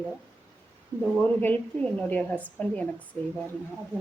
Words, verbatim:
இந்த ஒரு ஹெல்ப் என்னுடைய ஹஸ்பண்ட் எனக்கு செய்வாருங்க. அது